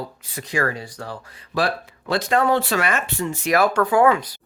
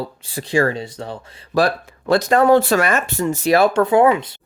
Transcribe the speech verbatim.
secure it is though. But let's download some apps and see how it performs.